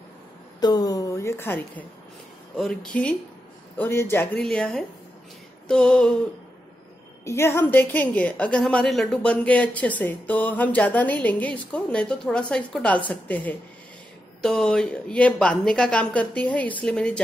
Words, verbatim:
तो ये खारिक है, और घी और ये जागरी लिया है। तो ये हम देखेंगे, अगर हमारे लड्डू बन गए अच्छे से तो हम ज्यादा नहीं लेंगे इसको, नहीं तो थोड़ा सा इसको डाल सकते हैं। तो ये बांधने का काम करती है, इसलिए मैंने